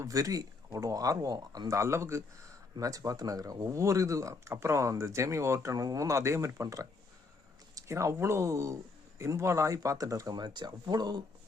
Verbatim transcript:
வெறி அவ்வளோ ஆர்வம் அந்த அளவுக்கு மேட்ச் பார்த்து நான் ஒவ்வொரு இது. அப்புறம் அந்த ஜேமி ஓவர்டனுக்கும் வந்து அதே மாதிரி பண்ணுறேன். ஏன்னா அவ்வளோ இன்வால்வ் ஆகி பார்த்துட்டு இருக்கேன் மேட்ச். அவ்வளோ